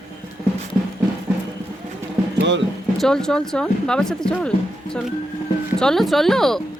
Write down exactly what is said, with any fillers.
চল চল চল চল বাবার সাথে চল চল চলো চলো